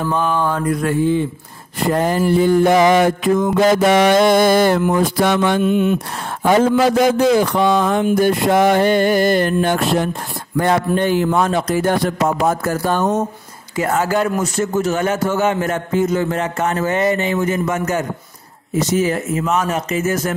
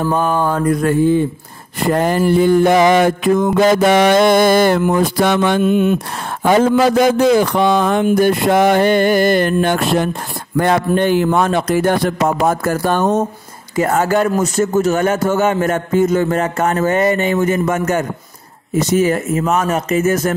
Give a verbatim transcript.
रहमान शैन लिल्लाह चू गदाए मुस्तमन अलमदद खामद शाह नक्शन। मैं अपने ईमान अक़ीदा से बात करता हूँ कि अगर मुझसे कुछ गलत होगा मेरा पीर लो मेरा कान वे नहीं मुझे बंद कर। इसी ईमान अक़ीदे से